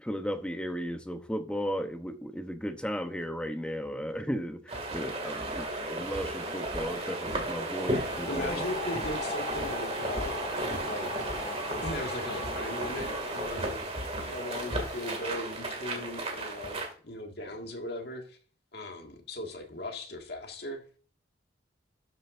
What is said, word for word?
Philadelphia area, so football is a good time here right now. Uh, I love some football, especially with my boys. There's like a time limit how long you can go in between, uh, you know, downs or whatever. Um, so it's like rushed or faster.